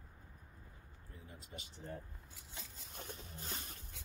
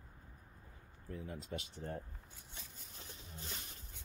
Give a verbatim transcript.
Really nothing special to that.